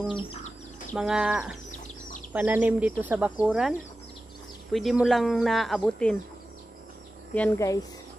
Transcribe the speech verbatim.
mga pananim dito sa bakuran, pwede mo lang naabutin. Yan guys.